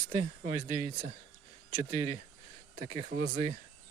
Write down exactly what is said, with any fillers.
Ось дивіться, чотири таких лози.